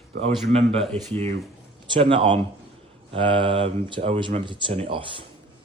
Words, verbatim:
But always remember, if you turn that on, um, to always remember to turn it off.